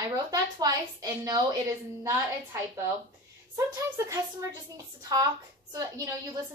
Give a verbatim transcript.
I wrote that twice, and no, it is not a typo. Sometimes the customer just needs to talk, so, you know, you listen